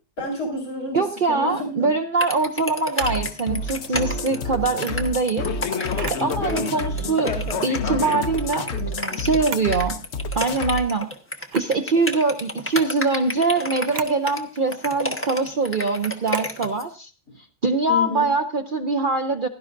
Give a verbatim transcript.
Ben çok uzun olunca Yok ya, sıkılıyorum. bölümler ortalama gayet. Hani Türk dizisi kadar uzun değil. Ama hani konusu itibariyle şey oluyor. Aynen aynen. İşte iki yüz, ö- iki yüz yıl önce meydana gelen küresel bir savaş oluyor, nükleer savaş. Hı Dünya hı. bayağı kötü bir hale dönüyor.